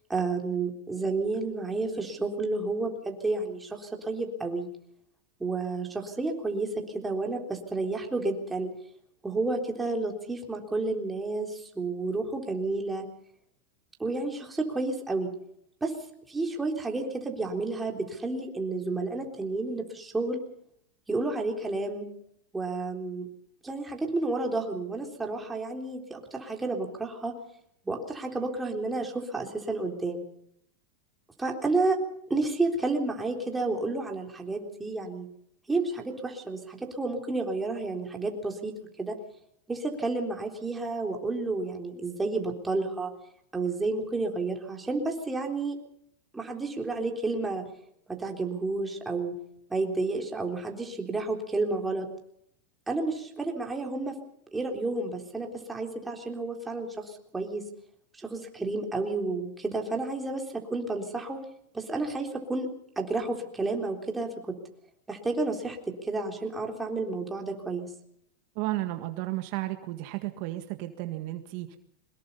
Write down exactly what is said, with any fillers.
آمم، زميل معايا في الشغل هو بجد يعني شخص طيب أوي، وشخصية كويسة كده وأنا باستريّح له جدًا، وهو كده لطيف مع كل الناس وروحه جميلة، ويعني شخص كويس أوي، بس في شوية حاجات كده بيعملها بتخلّي إن زملائنا التانيين اللي في الشغل يقولوا عليه كلام، وآمم، يعني حاجات من ورا ضهره، وأنا الصراحة يعني دي أكتر حاجة أنا باكرهها، وأكتر حاجة باكره إن أنا أشوفها أساسًا قدّامي. فأنا نِفْسي أتكلّم معاه كده وأقول له على الحاجات دي، يعني هي مش حاجات وِحشة، بس حاجات هو ممكن يغيّرها، يعني حاجات بسيطة كده، نِفْسي أتكلّم معاه فيها وأقول له يعني إزاي يبطّلها أو إزاي ممكن يغيّرها، عشان بس يعني ما حدّش يقول عليه كلمة ما تعجبهوش أو ما يتضايقش أو ما حدّش يجرحه بكلمة غلط. أنا مش فارق معايا هُم ف إيه رأيهم، بس أنا بس عايزة ده عشان هو فعلًا شخص كويس وشخص كريم أوي وكده، فأنا عايزة بس أكون بانصحه، بس أنا خايفة أكون أجرحه في الكلام أو كده، فكنت محتاجة نصيحتِك كده عشان أعرف أعمل الموضوع ده كويس. طبعًا أنا مقدّرة مشاعرِك، ودي حاجة كويسة جدًا إن أنتِ